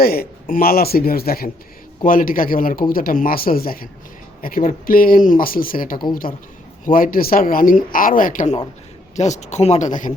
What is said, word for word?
মাল আছে ভিউয়ার্স, দেখেন কোয়ালিটি কাকে বলার, কবুতরটা মাসেলস দেখেন একেবারে প্লেন মাসেলসের একটা কবুতর, হোয়াইট রেসার রানিং, আরও একটা নর, জাস্ট খোমাটা দেখেন